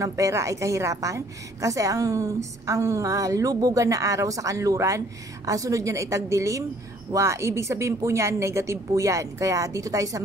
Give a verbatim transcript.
ng pera ay kahirapan kasi ang ang uh, lubugan na araw sa kanluran, uh, sunod niyan ay tagdilim. Wa, ibig sabihin po niyan, negative po yan. Kaya dito tayo sa